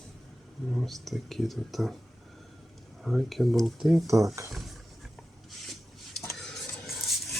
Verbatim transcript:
Ось такі тут гайки, болти. Так.